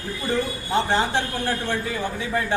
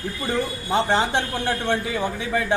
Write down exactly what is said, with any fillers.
ఇప్పుడు మా ప్రాంతానికి ఉన్నటువంటి ఒకటి బై